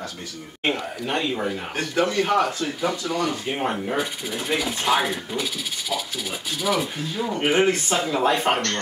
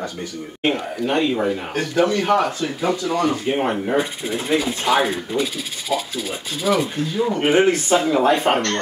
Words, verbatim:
That's basically what it. Not eat right now. It's dummy hot, so he dumps it on him. He's getting on my nerves. It makes me tired the way he talks too much. Bro, cause you don't... You're literally sucking the life out of me right